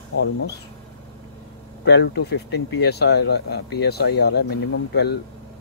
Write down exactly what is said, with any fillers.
almost twelve to fifteen P S I P S I आ रहा है, minimum twelve